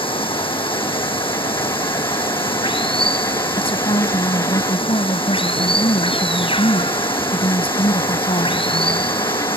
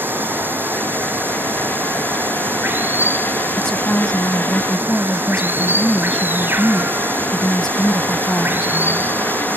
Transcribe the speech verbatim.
Surprisingly, right before this visit from England to Virginia, the band's beautiful flowers died.